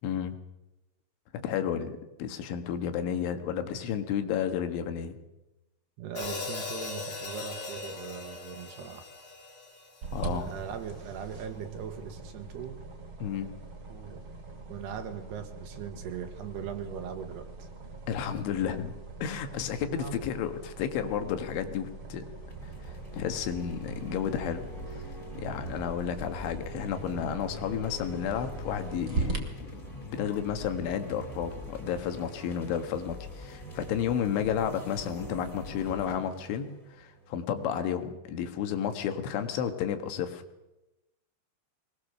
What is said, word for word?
امم كانت حلوه البلاي ستيشن اتنين اليابانيه، ولا بلاي ستيشن اتنين ده غير اليابانيه؟ لا بلايستيشن اتنين ما كنتش بلعب فيه غير غير المصارعة. انا اه. العابي العابي قلت قوي في بلاي ستيشن اتنين، امم وانعدمت بقى في بلاي ستيشن تلاتة. الحمد لله مش بلعبه دلوقتي. الحمد لله. بس اكيد بتفتكر بتفتكر برضه الحاجات دي، وتحس ان الجو ده حلو. يعني انا اقول لك على حاجه، احنا كنا انا واصحابي مثلا بنلعب واحد ي- بنغلب مثلا، بنعد ارقام، ده فاز ماتشين وده فاز ماتش. فتاني يوم اما اجي العبك مثلا وانت معاك ماتشين وانا معايا ماتشين، فنطبق عليهم اللي يفوز الماتش ياخد خمسة والتاني يبقى صفر.